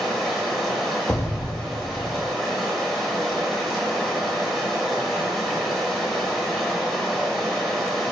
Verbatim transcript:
(no speech)